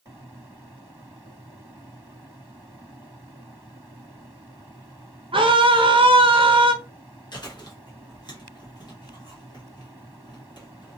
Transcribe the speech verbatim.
(no speech)